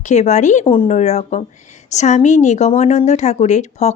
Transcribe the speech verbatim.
একেবারেই অন্যরকম। স্বামী নিগমানন্দ ঠাকুরের ভক্ত